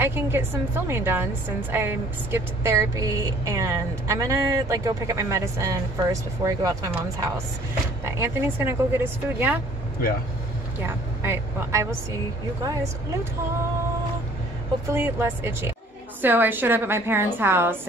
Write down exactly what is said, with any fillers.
I can get some filming done since I skipped therapy, and I'm gonna like go pick up my medicine first before I go out to my mom's house. But Anthony's gonna go get his food, yeah? Yeah. Yeah. Alright, well, I will see you guys later. Hopefully less itchy. So I showed up at my parents' house